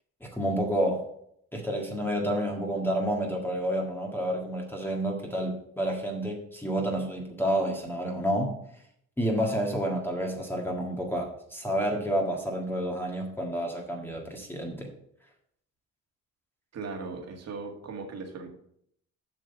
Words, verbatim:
Es como un poco, esta elección de medio término es un poco un termómetro para el gobierno, ¿no? Para ver cómo le está yendo, qué tal va la gente, si votan a sus diputados y senadores o no. Y en base a eso, bueno, tal vez acercarnos un poco a saber qué va a pasar dentro de dos años cuando haya cambio de presidente. Claro, eso como que les permite.